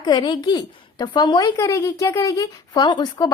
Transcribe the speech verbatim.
करेगी तो फर्म वही करेगी, क्या करेगी, फर्म उसको